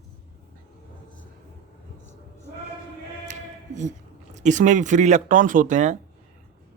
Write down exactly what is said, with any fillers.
इसमें भी free electrons होते हैं,